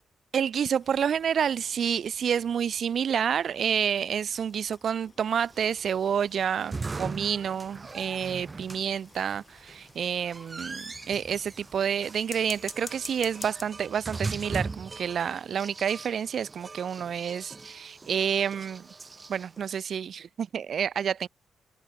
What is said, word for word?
El guiso por lo general sí, sí es muy similar. Eh, es un guiso con tomate, cebolla, comino, eh, pimienta, em, e- ese tipo de, de ingredientes. Creo que sí es bastante, bastante similar. Como que la, la única diferencia es como que uno es, em, bueno, no sé si eh, allá tengo.